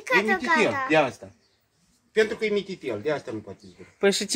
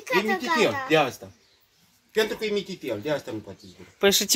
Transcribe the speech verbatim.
E mititel, de asta. Pentru că e mititel, de asta nu poate zbura. Păi și